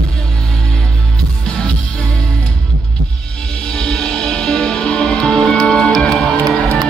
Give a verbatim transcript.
(no speech)